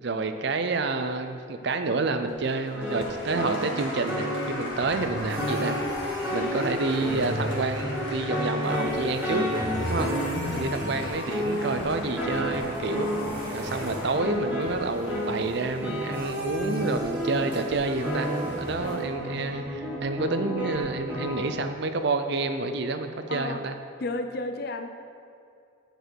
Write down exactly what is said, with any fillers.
Rồi cái, a, một cái nữa là mình chơi rồi tới hồi tới chương trình đi, khi mình tới thì mình làm gì ta? Mình có thể đi, a, tham quan, đi vòng vòng ở Hồ Chí An trước, đúng hông? Đi tham quan mấy điểm coi có gì chơi, kiểu, rồi xong rồi tối mình mới bắt đầu bày ra mình ăn uống rồi mình chơi trò chơi gì hông ta? Ở đó em e em có tính, ơ, em em nghĩ sao? Mấy cái board game rồi cái gì đó mình có chơi hông ta? Chơi, chơi chứ anh.